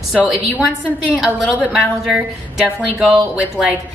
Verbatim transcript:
So if you want something a little bit milder, definitely go with like